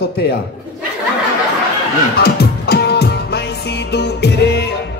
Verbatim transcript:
azotea.